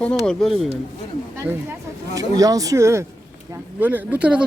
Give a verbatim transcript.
Ona var böyle böyle. Evet. Yansıyor evet. Böyle bu tarafa